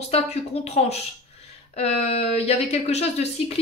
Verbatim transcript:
statut qu'on tranche. Euh, il y avait quelque chose de cyclique